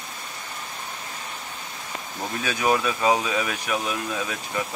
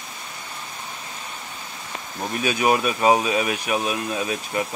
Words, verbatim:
Mobilyacı orada kaldı. Ev eşyalarını eve çıkartan